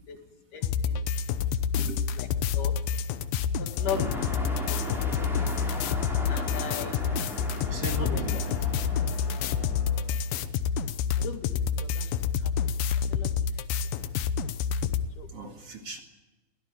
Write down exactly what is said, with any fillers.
this anything like so so log and I say no more. I don't believe it, but that's what happened. I love it. So oh, fiction.